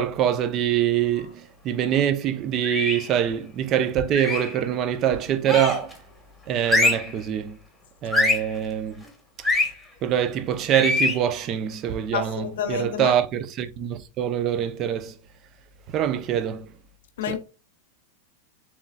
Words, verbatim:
qualcosa di, di benefico, di, sai, di caritatevole per l'umanità, eccetera, eh, non è così. Eh, quello è tipo charity washing, se vogliamo. In realtà perseguono solo i loro interessi. Però mi chiedo, Ma sì. in-